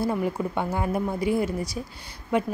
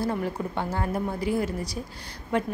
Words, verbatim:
நம்மளுக்கு கொடுப்பாங்க அந்த மாதிரியும் இருந்துச்சு. பட்